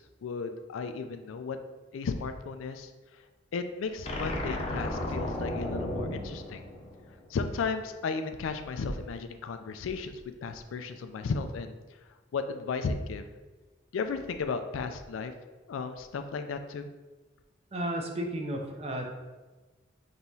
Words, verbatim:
would I even know what a smartphone is? It makes mundane tasks feels like a little more interesting. Sometimes I even catch myself imagining conversations with past versions of myself and what advice I'd give. Do you ever think about past life um, stuff like that too? Uh, speaking of uh,